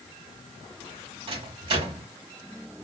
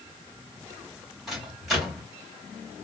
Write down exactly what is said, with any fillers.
(no speech)